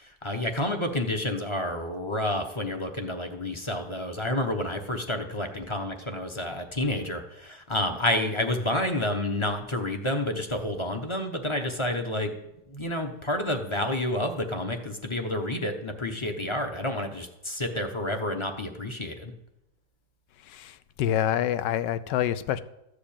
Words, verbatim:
Uh, yeah, comic book conditions are rough when you're looking to like resell those. I remember when I first started collecting comics when I was a teenager, um, I, I was buying them not to read them, but just to hold on to them. But then I decided like, you know, part of the value of the comic is to be able to read it and appreciate the art. I don't want to just sit there forever and not be appreciated. Yeah, I, I, I tell you, especially